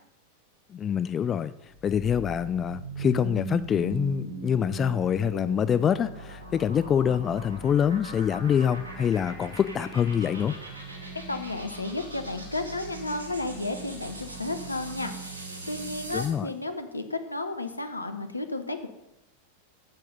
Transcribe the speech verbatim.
Ừm, mình hiểu rồi. Vậy thì theo bạn, ờ, khi công nghệ phát triển như mạng xã hội hay là Metaverse á, cái cảm giác cô đơn ở thành phố lớn sẽ giảm đi hông? Hay là còn phức tạp hơn như vậy nữa? Cái công nghệ sẽ giúp cho bạn kết nối nhanh hơn với lại dễ chia sẻ chung sở thích hơn nha. Tuy nhiên á, Đúng rồi. thì nếu mình chỉ kết nối với mạng xã hội mà thiếu tương tác